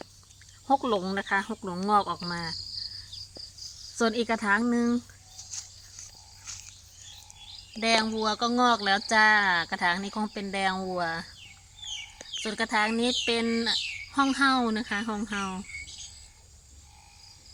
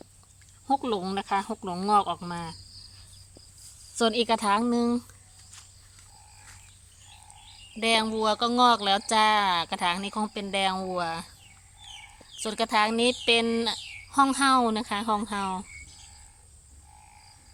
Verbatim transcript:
หกหลงนะคะหกหลงงอกออกมาส่วนอีกกระถางหนึ่งแดงวัวก็งอกแล้วจ้ากระถางนี้คงเป็นแดงวัวส่วนกระถางนี้เป็นห้องเฮานะคะห้องเฮา